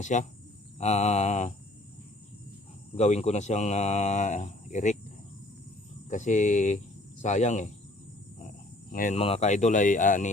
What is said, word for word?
siya. Uh, gawin ko na siyang uh, i-rake kasi sayang eh. Uh, ngayon mga ka-idol ay uh,